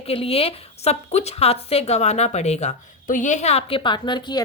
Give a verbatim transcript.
के लिए सब कुछ हाथ से गंवाना पड़ेगा। तो ये है आपके पार्टनर की